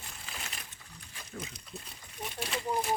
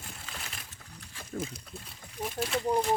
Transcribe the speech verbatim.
বড় বড়